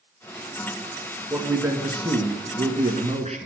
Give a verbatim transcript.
What we then pursue will be an emotion.